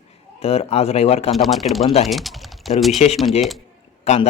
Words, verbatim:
तर आज रविवार कांदा मार्केट बंद आहे. तर विशेष म्हणजे कांदा